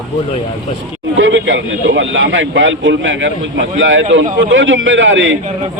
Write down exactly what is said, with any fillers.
बोलो यार बस को भी करने दो। अल्लामा इकबाल पुल में अगर कुछ मसला है तो उनको दो जिम्मेदारी।